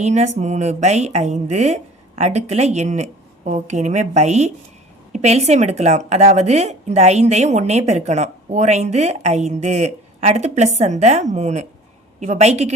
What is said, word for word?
Minus மூணு by ஐந்து அடுக்கில் எண்ணு. ஓகே, இனிமேல் பை. இப்போ எல்சிஎம் எடுக்கலாம். அதாவது இந்த ஐந்தையும் ஒன்றே பெருக்கணும். ஓர் ஐந்து ஐந்து, அடுத்து ப்ளஸ் அந்த மூணு. இப்போ பைக்கு